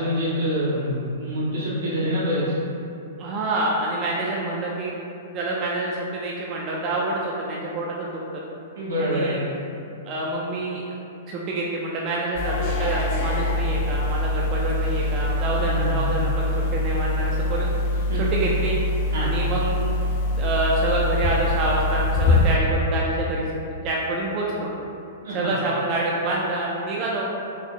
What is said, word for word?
म्हणजे एक अ, मोठी सुट्टी झाली ना बरीच. हां. आणि मॅनेजर म्हणला, की त्याला मॅनेजर सुट्टी द्यायची म्हटल्यावर तर अवघडच होतं. त्यांच्या पोटातच दुखतं. बरोबर आहे. आणि अ, मग मी सुट्टी घेतली. म्हटलं मॅनेजर असं काय झालं? माणूस नाही आहे का? मला घर-परिवार नाही आहे का? जाऊ द्या ना, जाऊ द्या ना, पण सुट्टी नाही मारणार असं करून हं. सुट्टी घेतली. हां. आणि मग अ, सगळं घरी आलो सहा वाजता आणि सगळं तयारी करून गाडीच्या घरी कॅब करून पोहोचलो. सगळं हं. सामान गाडीत बांधलं आणि निघालो.